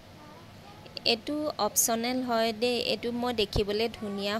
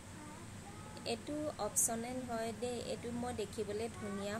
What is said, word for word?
এটু অপশনেল হয় দে, এটু মই দেখিবলে ধুনিয়া